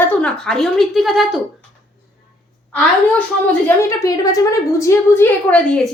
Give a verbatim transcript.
তো না খারিও মৃত্তিকা ধাতু। আয়নীয় সমযোজী, আমি এটা পেট ব্যথা মানে বুঝিয়ে বুঝিয়ে করে দিয়েছি।